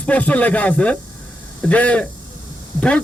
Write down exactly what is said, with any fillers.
স্পষ্ট লেখা আছে যে